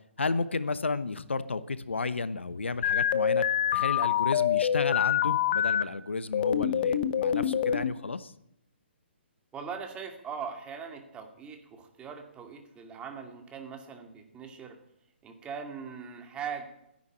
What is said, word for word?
هل ممكن مثلًا يختار توقيت معيّن أو يعمل حاجات معيّنة تخلّي الalgorithm يشتغل عنده بدل ما الalgorithm هو اللي مع نفسه كده يعني وخلاص؟ والله أنا شايف آه، أحيانًا التوقيت واختيار التوقيت للعمل إن كان مثلًا بيتنشر، إن كان حاج